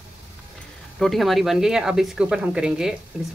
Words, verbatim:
रोटी हमारी बन गई है। अब इसके ऊपर हम करेंगे